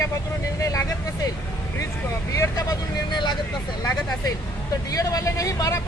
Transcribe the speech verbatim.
बाजूने निर्णय लागत नसेल, बीएडच्या बाजूने निर्णय लागत नसेल लागत असेल तर डीएड वाल्यांनाही बारा